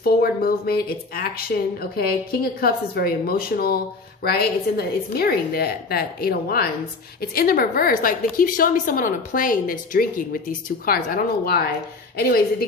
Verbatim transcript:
forward movement, it's action, okay? King of Cups is very emotional, right? It's in the, it's mirroring that, that Eight of Wands. It's in the reverse. Like, they keep showing me someone on a plane that's drinking with these two cards. I don't know why. Anyways,